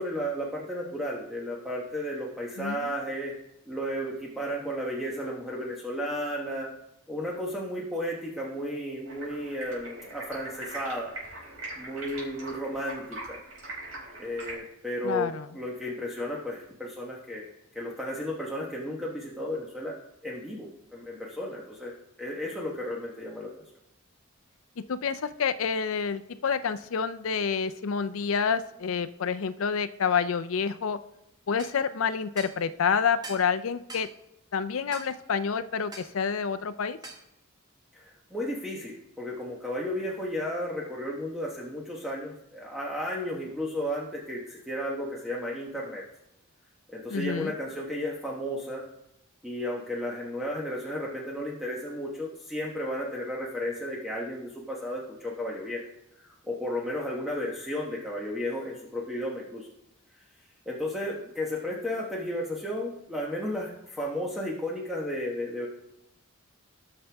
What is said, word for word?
La, la parte natural, de la parte de los paisajes, mm. lo equiparan con la belleza de la mujer venezolana, una cosa muy poética, muy, muy eh, afrancesada, muy, muy romántica. Eh, pero claro. Lo que impresiona, pues, personas que, que lo están haciendo, personas que nunca han visitado Venezuela en vivo, en, en persona. Entonces, eso es lo que realmente llama la atención. ¿Y tú piensas que el tipo de canción de Simón Díaz, eh, por ejemplo, de Caballo Viejo, puede ser malinterpretada por alguien que también habla español, pero que sea de otro país? Muy difícil, porque como Caballo Viejo ya recorrió el mundo de hace muchos años, a- años incluso antes que existiera algo que se llama Internet. Entonces ya es una Ujú. canción que ya es famosa y aunque las nuevas generaciones de repente no le interese mucho, siempre van a tener la referencia de que alguien de su pasado escuchó Caballo Viejo, o por lo menos alguna versión de Caballo Viejo en su propio idioma incluso. Entonces, que se preste a tergiversación, al menos las famosas, icónicas de, de, de